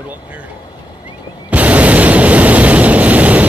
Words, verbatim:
Up here.